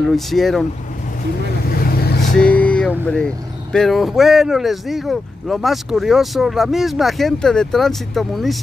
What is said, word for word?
Lo hicieron. Sí, hombre. Pero bueno, les digo, lo más curioso, la misma gente de tránsito municipal